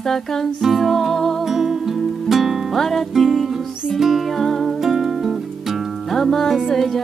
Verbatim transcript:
esta canción para ti, Lucía, la más bella.